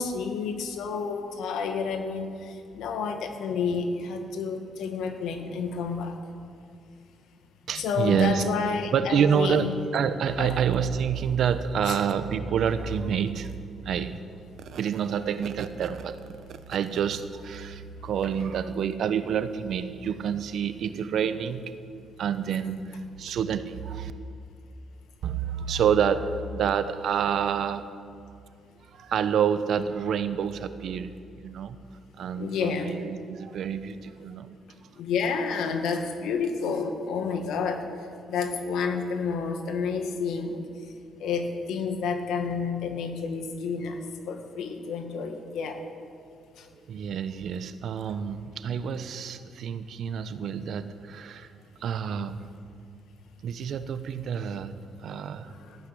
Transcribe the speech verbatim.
sick, so tired. I mean, now I definitely had to take my plane and come back. So that's Yes, why but you know that I, definitely, I, I I was thinking that uh, people are climate. I it is not a technical term, but I just call in that way. A bipolar climate, you can see it raining and then suddenly, so that that uh, allows that rainbows appear, you know, and for me yeah. it's very beautiful, no? Yeah, that's beautiful. Oh my God. That's one of the most amazing uh, things that can the nature is giving us for free to enjoy. Yeah. Yes, yes. Um, I was thinking as well that uh, this is a topic that uh,